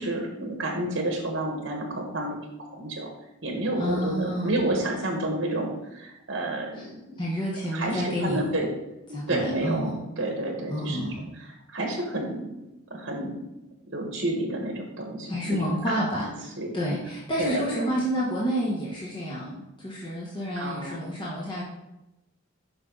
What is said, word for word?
是感恩节的时候，让我们家门口放了一瓶红酒，也没有过多的，没有我想象中的那种，呃，很热情，还是他们在给你对对，没有，哦，对对对，就是那种，哦。还是很很有距离的那种东西，还是文化吧，对。但是说实对。话，现在国内也是这样，就是虽然也是楼啊。上楼下